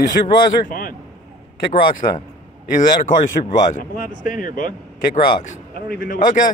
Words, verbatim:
You supervisor? Fine. Kick rocks then. Either that or call your supervisor. I'm allowed to stand here, bud. Kick rocks. I don't even know what okay.